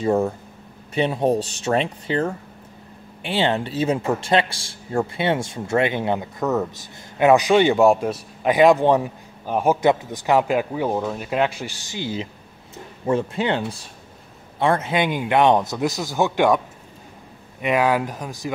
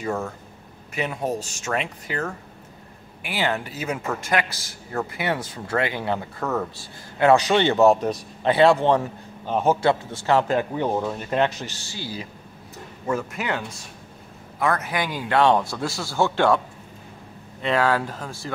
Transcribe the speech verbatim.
your pinhole strength here, and even protects your pins from dragging on the curbs. And I'll show you about this. I have one uh, hooked up to this compact wheel loader, and you can actually see where the pins aren't hanging down. So this is hooked up, and let me see if